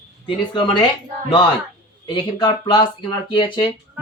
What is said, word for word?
তিন স্কয়ার মানে নয়। এই এখানকার প্লাস এখানে আর কি আছে